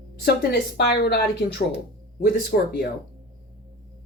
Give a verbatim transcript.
something that spiraled out of control with a Scorpio.